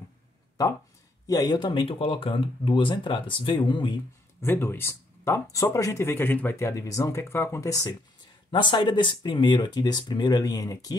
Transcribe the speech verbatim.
tá? E aí eu também estou colocando duas entradas, V um e V dois, tá? Só para a gente ver que a gente vai ter a divisão, o que é que vai acontecer? Na saída desse primeiro aqui, desse primeiro L N aqui,